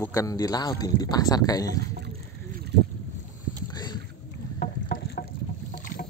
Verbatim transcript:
Bukan di laut ini, di pasar kayaknya.